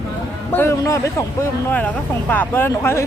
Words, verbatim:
ปื้มน้อยไปส่งปื้มน้อยแล้วก็ส่งปราบเบิ้ลหนูค่อย